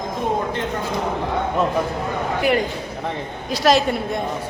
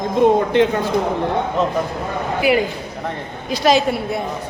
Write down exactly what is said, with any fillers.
ಇಬ್ರು ಒಟ್ಟಿಗೆ ಕಾಣಿಸ್ಕೊಂಡು ಹೇಳಿ ಇಷ್ಟ ಆಯ್ತು ನಿಮಗೆ?